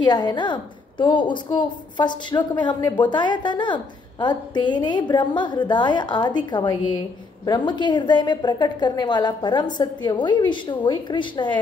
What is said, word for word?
किया है ना, तो उसको फर्स्ट श्लोक में हमने बताया था ना, तेने ब्रह्म हृदय आदि कवये, ब्रह्म के हृदय में प्रकट करने वाला परम सत्य वही विष्णु वही कृष्ण है।